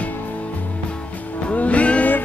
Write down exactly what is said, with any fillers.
Live